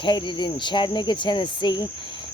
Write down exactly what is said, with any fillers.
located in Chattanooga, Tennessee.